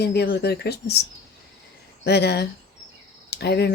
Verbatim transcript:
Gonna be able to go to Christmas, but uh, I've been